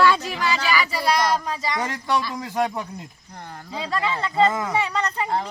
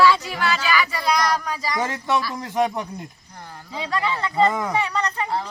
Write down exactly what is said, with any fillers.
दाजी माझ्या आजला माझ्या करीत नव्हतो तुम्ही स्वयंपाक नीट. हे बघायला कळत नाही मला सांग.